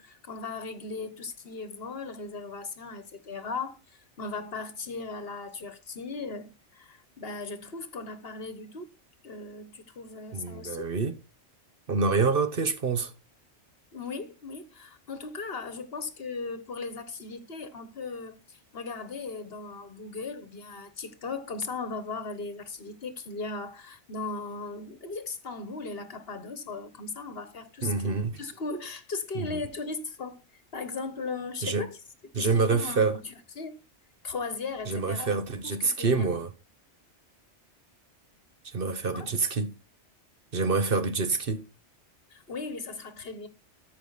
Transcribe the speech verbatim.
qu'on va régler tout ce qui est vol, réservation, et cetera. On va partir à la Turquie. Ben, je trouve qu'on a parlé du tout. Euh, tu trouves euh, ça Hmm, aussi? Ben oui, on n'a rien raté, je pense. Oui, oui. En tout cas, je pense que pour les activités, on peut regarder dans Google ou bien TikTok. Comme ça, on va voir les activités qu'il y a dans Istanbul et la Cappadoce. Euh, Comme ça, on va faire tout ce qui, Mhm. tout ce que, tout ce que les Mhm. touristes font. Par exemple, euh, je sais pas J'ai- qu'est-ce que qu'est-ce qu'ils J'aimerais font en, en faire, Turquie, croisière, j'aimerais et cetera. faire Je des trouve jet que c'est ski, bien. moi. J'aimerais faire des jet ski. J'aimerais faire du jet ski. Oui, oui, ça sera très bien.